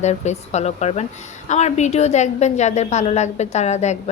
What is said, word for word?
Please follow করবেন, আমার video দেখবেন, যাদের ভালো লাগবে তারা দেখবেন।